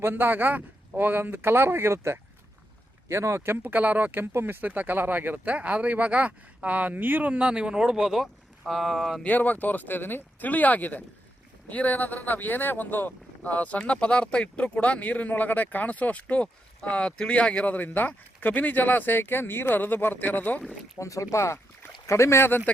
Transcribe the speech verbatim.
ಬಂದಾಗ ಅವಾಗ ಒಂದು ಕಲರ್ ಆಗಿರುತ್ತೆ, ಏನೋ ಕೆಂಪು ಕಲರು, ಕೆಂಪು ಮಿಶ್ರಿತ ಕಲರ್ ಆಗಿರುತ್ತೆ. ಆದರೆ ಇವಾಗ ನೀರನ್ನು ನೀವು ನೋಡ್ಬೋದು, ನೇರವಾಗಿ ತೋರಿಸ್ತಾ ಇದ್ದೀನಿ, ತಿಳಿಯಾಗಿದೆ. ನೀರೇನಂದರೆ ನಾವು ಏನೇ ಒಂದು ಸಣ್ಣ ಪದಾರ್ಥ ಇಟ್ಟರೂ ಕೂಡ ನೀರಿನೊಳಗಡೆ ಕಾಣಿಸೋಷ್ಟು ತಿಳಿಯಾಗಿರೋದ್ರಿಂದ ಕಬಿನಿ ಜಲಾಶಯಕ್ಕೆ ನೀರು ಹರಿದು ಬರ್ತಿರೋದು ಒಂದು ಸ್ವಲ್ಪ ಕಡಿಮೆ ಆದಂತೆ